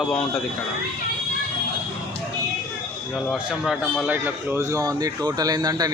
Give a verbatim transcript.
బాగుంటుంది ఇక్కడ. ఇవాళ వర్షం రావడం వల్ల ఇట్లా క్లోజ్గా ఉంది. టోటల్ ఏంటంటే